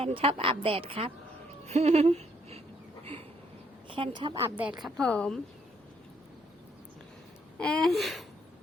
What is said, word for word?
แคนชอบอาบแดดครับ แคนชอบอาบแดดครับผม